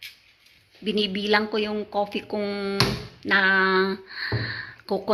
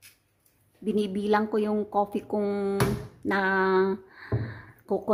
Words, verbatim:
binibilang ko yung coffee kong na